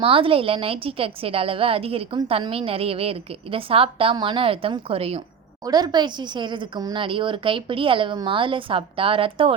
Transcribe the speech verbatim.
மாதுளையில் nitric oxide அளவை அதிகரிக்கும் தன்மை நிறையவே இருக்குது. இதை சாப்பிட்டா மன அழுத்தம் குறையும். உடற்பயிற்சி செய்கிறதுக்கு முன்னாடி ஒரு கைப்பிடி அளவு மாதுளை சாப்பிட்டா ரத்த